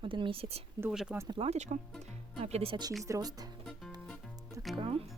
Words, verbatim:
один місяць. Дуже класне платічко. п'ятдесят шість зрост. Така.